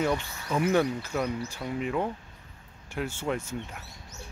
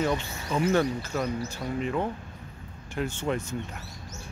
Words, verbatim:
없, 없는 그런 장미로 될 수가 있습니다.